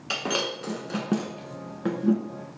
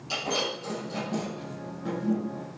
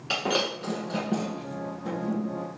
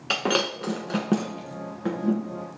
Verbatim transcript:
(no speech)